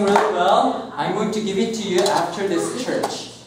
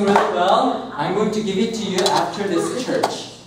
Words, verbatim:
Really well. I'm going to give it to you after this church.